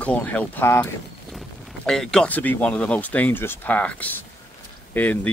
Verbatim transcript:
Cornhill Park. It got to be one of the most dangerous parks in the